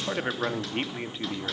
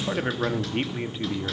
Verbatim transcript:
Part of it running deeply into the earth.